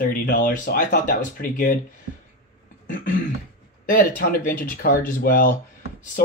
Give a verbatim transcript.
thirty dollars. So I thought that was pretty good. They had a ton of vintage cards as well. So